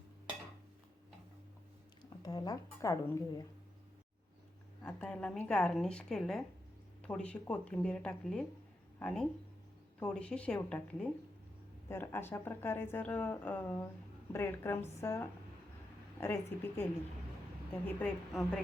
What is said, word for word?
आता ह्याला काढून घेऊया. आता ह्याला मी गार्निश केलं आहे. थोडीशी कोथिंबीर टाकली आणि थोडीशी शेव टाकली. तर अशा प्रकारे जर ब्रेड क्रम्सचा रेसिपी केली तर ही ब्रेड ब्रेड